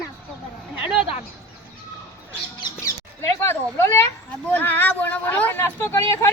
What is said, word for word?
હેડો તાન લે કો ધોબલો લે હા બોલ હા બોલો બોલો નાસ્તો કરીએ.